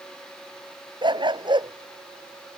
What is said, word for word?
(no speech)